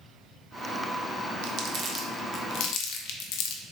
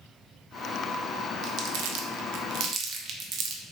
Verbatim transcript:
(no speech)